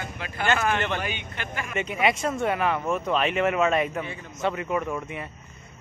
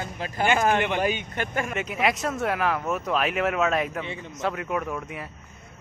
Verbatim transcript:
Next level भाई खतरनाक। लेकिन एक्शन जो है ना वो तो हाई लेवल वाला है एकदम, सब रिकॉर्ड तोड़ दिए हैं।